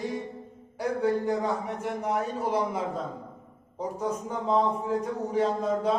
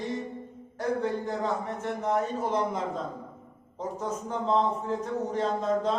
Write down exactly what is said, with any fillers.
evvelinde rahmete nail olanlardan, ortasında mağfirete uğrayanlardan,